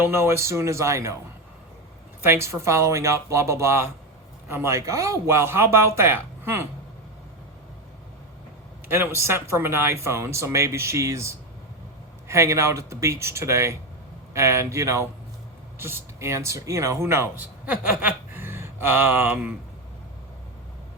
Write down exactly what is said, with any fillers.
You'll know as soon as I know. Thanks for following up, blah, blah, blah. I'm like, oh, well, how about that? Hmm. And it was sent from an iPhone, so maybe she's hanging out at the beach today and, you know, just answer, you know, who knows? um,